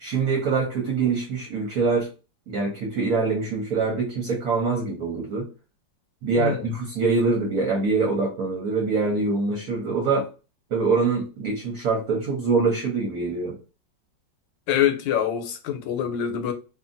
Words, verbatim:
şimdiye kadar kötü gelişmiş ülkeler, yani kötü ilerlemiş ülkelerde kimse kalmaz gibi olurdu. Bir yer Evet. nüfus yayılırdı, bir, yer, yani bir yere odaklanırdı ve bir yerde yoğunlaşırdı. O da tabii oranın geçim şartları çok zorlaşırdı gibi geliyor. Evet ya, o sıkıntı olabilirdi. Böyle